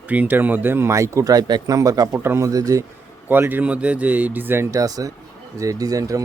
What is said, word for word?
প্রিন্টের মধ্যে micro type এক নাম্বার কাপড়টার মধ্যে যে কোয়ালিটির মধ্যে যে ডিজাইনটা আছে, যে ডিজাইনটার